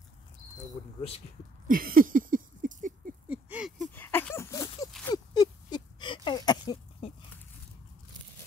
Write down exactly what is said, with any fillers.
I wouldn't risk it.